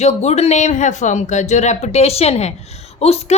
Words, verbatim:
जो good name है firm का, जो रेपुटेशन है उसका